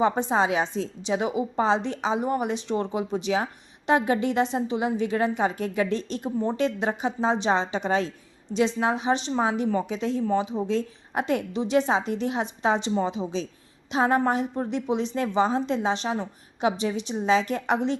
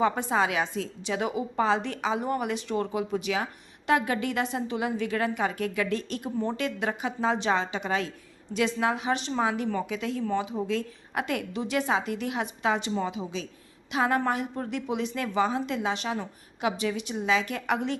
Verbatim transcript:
ਵਾਪਸ ਆ ਰਿਹਾ ਸੀ। ਜਦੋਂ ਉਹ ਪਾਲ ਦੀ ਆਲੂਆਂ ਵਾਲੇ ਸਟੋਰ ਕੋਲ ਪੁੱਜਿਆ ਤਾਂ ਗੱਡੀ ਦਾ ਸੰਤੁਲਨ ਵਿਗੜਨ ਕਰਕੇ ਗੱਡੀ ਇੱਕ ਮੋਟੇ ਦਰਖਤ ਨਾਲ ਜਾ ਟਕਰਾਈ, ਜਿਸ ਨਾਲ ਹਰਸ਼ਮਾਨ ਦੀ ਮੌਕੇ ਤੇ ਹੀ ਮੌਤ ਹੋ ਗਈ ਅਤੇ ਦੂਜੇ ਸਾਥੀ ਦੀ ਹਸਪਤਾਲ 'ਚ ਮੌਤ ਹੋ ਗਈ। ਥਾਣਾ ਮਾਹਿਲਪੁਰ ਦੀ ਪੁਲਿਸ ਨੇ ਵਾਹਨ ਤੇ ਲਾਸ਼ਾਂ ਨੂੰ ਕਬਜ਼ੇ ਵਿੱਚ ਲੈ ਕੇ ਅਗਲੀ